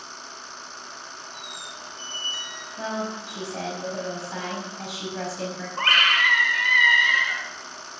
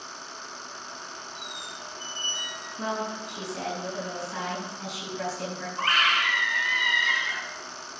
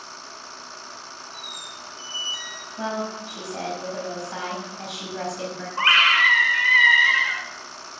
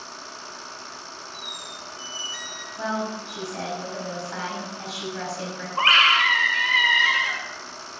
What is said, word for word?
"Well," she said, with a little sigh, as she thrust in her